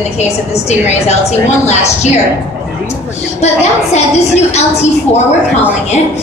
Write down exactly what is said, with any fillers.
in the case of the Stingray's L T one last year. But that said, this new L T four, we're calling it,